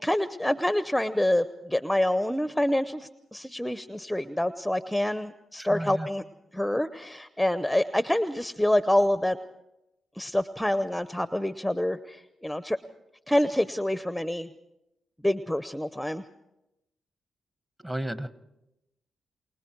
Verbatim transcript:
Kinda i I'm kinda trying to get my own financial s situation straightened out so I can start Sure, yeah. helping her, and I I kinda just feel like all of that stuff piling on top of each other, you know, tr kinda takes away from any big personal time. Oh, yeah,